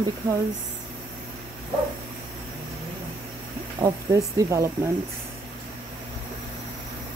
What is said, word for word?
because of this development.